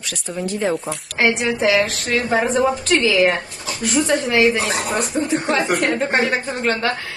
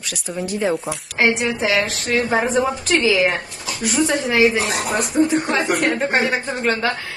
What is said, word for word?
przez to wędzidełko. Edzio też bardzo łapczywie je. Rzuca się na jedzenie po prostu, dokładnie, dokładnie tak to wygląda.